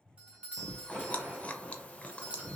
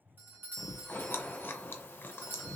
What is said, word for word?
(no speech)